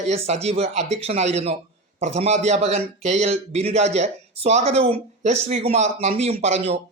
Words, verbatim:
S Sajeev അധ്യക്ഷനായിരുന്നു. പ്രഥമാധ്യാപകൻ K L Binuraj സ്വാഗതവും S Sreekumar നന്ദിയും പറഞ്ഞു.